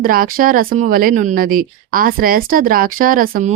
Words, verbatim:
ద్రాక్షారసము వలె నున్నది. ఆ శ్రేష్ఠ ద్రాక్షారసము